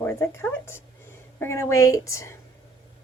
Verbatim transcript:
for the cut. We're going to wait